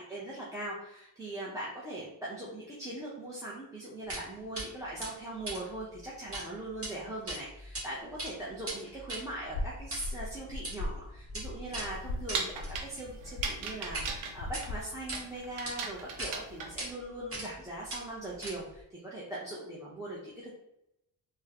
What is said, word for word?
lên rất là cao. Thì bạn có thể tận dụng những cái chiến lược mua sắm, ví dụ như là bạn mua những cái loại rau theo mùa thôi thì chắc chắn là nó luôn luôn rẻ hơn rồi này. Bạn cũng có thể tận dụng những cái khuyến mại ở các cái siêu thị nhỏ, ví dụ như là thông thường các cái siêu siêu thị như là Bách Hóa Xanh, Mega rồi các kiểu thì nó sẽ luôn luôn giảm giá sau năm giờ chiều, thì có thể tận dụng để mà mua được những cái thực